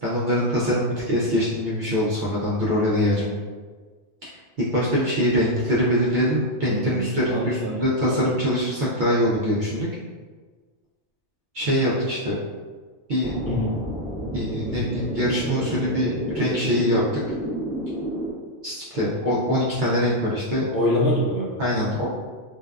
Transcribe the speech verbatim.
Ben onların tasarımı bir tık es geçtiğim gibi bir şey oldu sonradan. Dur oraya da geleceğim. İlk başta bir şeyi renkleri belirleyelim. Renklerin üstleri, Tabii tabii. üstünde tasarım çalışırsak daha iyi olur diye düşündük. Şey yaptık işte. Bir Hı hı. e, ne bileyim yarışma usulü bir renk şeyi yaptık. İşte o- on iki tane renk var işte. Oylama gibi mi? Aynen o